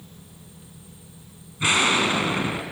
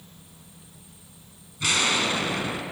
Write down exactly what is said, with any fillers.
(no speech)